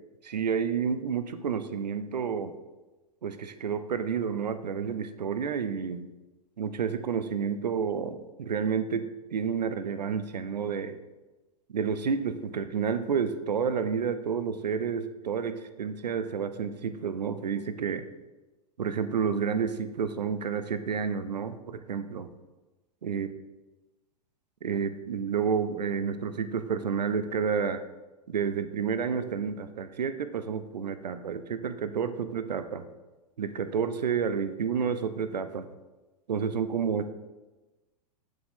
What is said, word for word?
Sí, hay mucho conocimiento, pues que se quedó perdido, ¿no? A través de la historia y mucho de ese conocimiento realmente tiene una relevancia, ¿no? De, de los ciclos, porque al final, pues toda la vida, todos los seres, toda la existencia se basa en ciclos, ¿no? Se dice que, por ejemplo, los grandes ciclos son cada siete años, ¿no? Por ejemplo. Eh, eh, luego, eh, nuestros ciclos personales, cada, desde el primer año hasta, el- hasta el siete pasamos por una etapa, del siete al catorce otra etapa, del catorce al veintiuno es otra etapa. Entonces son como